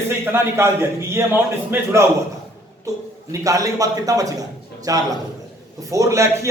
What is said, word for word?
से इतना निकाल दिया क्योंकि ये अमाउंट इसमें जुड़ा हुआ था, तो निकालने के बाद कितना बचेगा? चार लाख रुपए। तो फोर लाख ही